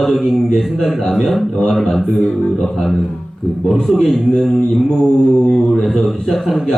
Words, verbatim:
적인 게 생각이 나면 영화를 만들어가는 그 머릿속에 있는 인물에서 시작하는 게